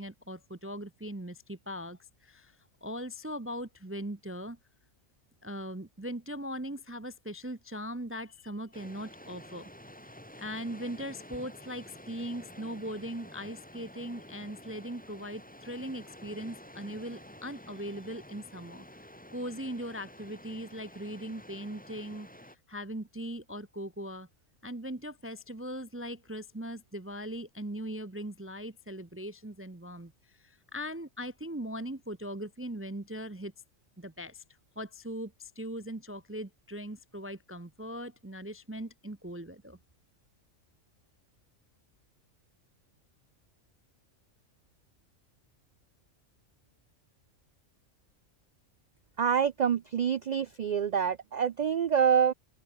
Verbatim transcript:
and or photography in misty parks. Also about winter, um, winter mornings have a special charm that summer cannot offer. And winter sports like skiing, snowboarding, ice skating, and sledding provide thrilling experience unavail- unavailable in summer. Cozy indoor activities like reading, painting, having tea or cocoa, and winter festivals like Christmas, Diwali, and New Year brings light, celebrations, and warmth. And I think morning photography in winter hits the best. Hot soup, stews, and chocolate drinks provide comfort, nourishment in cold weather. I completely feel that. I think. Uh,